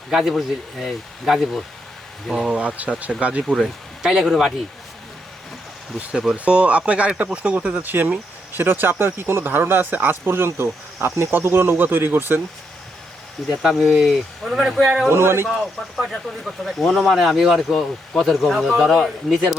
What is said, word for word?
গাজীপুর গাজীপুর ও আচ্ছা আচ্ছা গাজীপুরে কাইলাগুড়ি বাটি বুঝতে পারছি। তো আপনাকে আরেকটা প্রশ্ন করতে চাচ্ছি আমি, সেটা হচ্ছে আপনার কি কোনো ধারণা আছে আজ পর্যন্ত আপনি কতগুলো নৌকা তৈরি করছেন? এটা তো আমি অনুমানিক অনুমানে আমি কত ধরো নিচের